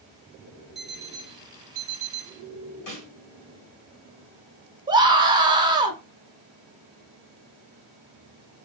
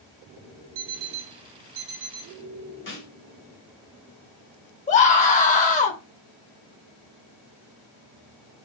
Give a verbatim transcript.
(no speech)